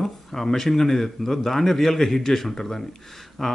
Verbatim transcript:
Machine gun ఏదైతుందో దాన్ని రియల్గా హిట్ చేసి ఉంటారు దాన్ని.